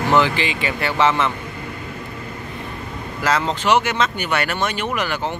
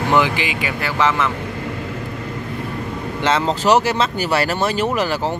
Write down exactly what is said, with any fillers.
mười ki lô gam kèm theo ba mầm. Là một số cái mắt như vậy nó mới nhú lên là con